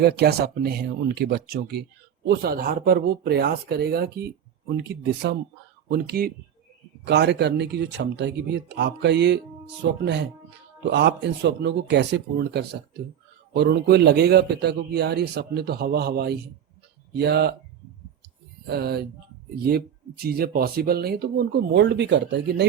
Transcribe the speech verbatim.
क्या सपने हैं उनके बच्चों के, उस आधार पर वो प्रयास करेगा कि उनकी दिशा, उनकी कार्य करने की जो क्षमता है कि भैया आपका ये स्वप्न है तो आप इन स्वप्नों को कैसे पूर्ण कर सकते हो। और उनको लगेगा पिता को कि यार ये सपने तो हवा हवाई है या आ, ये चीज़ें पॉसिबल नहीं, तो वो उनको मोल्ड भी करता है कि नहीं